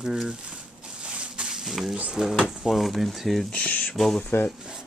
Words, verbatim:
There's the foil vintage Boba Fett.